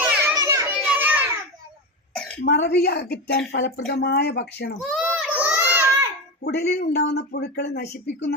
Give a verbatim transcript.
മറവി അകറ്റാൻ ഫലപ്രദമായ ഭക്ഷണം. ഉടലിൽ ഉണ്ടാവുന്ന പുഴുക്കളെ നശിപ്പിക്കുന്ന